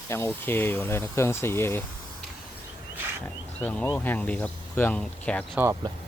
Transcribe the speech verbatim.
ยังโอเคอยู่เลยนะเครื่อง สี่ เอ เครื่องโอ้แห้งดีครับเครื่องแขกชอบเลย